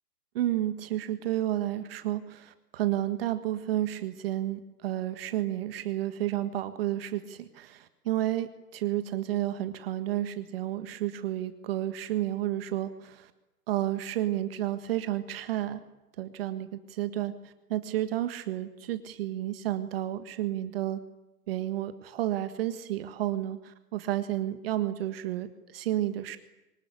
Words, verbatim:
嗯，其实对于我来说，可能大部分时间，呃，睡眠是一个非常宝贵的事情。因为其实曾经有很长一段时间，我是处于一个失眠或者说，呃，睡眠质量非常差的这样的一个阶段。那其实当时具体影响到我睡眠的原因，我后来分析以后呢，我发现要么就是心理的事